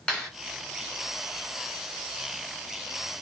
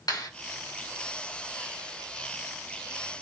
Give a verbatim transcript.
(no speech)